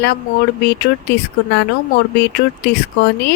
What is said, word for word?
ఇలా మూడు బీట్రూట్ తీసుకున్నాను. మూడు బీట్రూట్ తీసుకొని